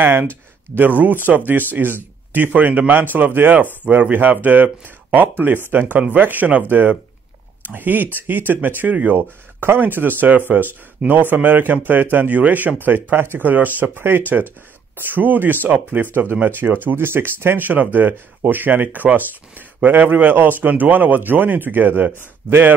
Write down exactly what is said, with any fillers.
And the roots of this is deeper in the mantle of the earth, where we have the uplift and convection of the heat, heated material coming to the surface. North American plate and Eurasian plate practically are separated through this uplift of the material, through this extension of the oceanic crust, where everywhere else Gondwana was joining together. There